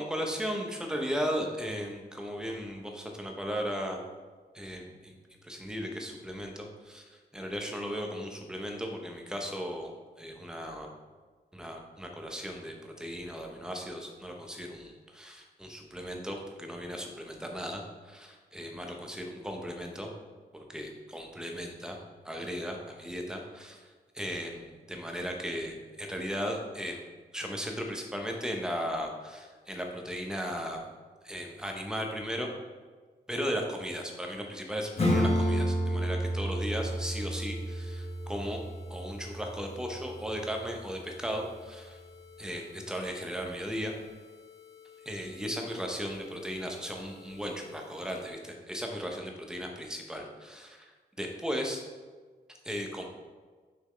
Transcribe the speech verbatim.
Como colación, yo en realidad, eh, como bien vos usaste una palabra eh, im- imprescindible que es suplemento, en realidad yo no lo veo como un suplemento porque en mi caso eh, una, una, una colación de proteína o de aminoácidos no lo considero un, un suplemento porque no viene a suplementar nada, eh, más lo considero un complemento porque complementa, agrega a mi dieta, eh, de manera que en realidad eh, yo me centro principalmente en la, en la proteína eh, animal primero, pero de las comidas. Para mí lo principal es primero las comidas, de manera que todos los días sí o sí como o un churrasco de pollo o de carne o de pescado, eh, esto en general al mediodía, eh, y esa es mi ración de proteínas, o sea, un, un buen churrasco grande, ¿viste? Esa es mi ración de proteínas principal. Después, eh, com-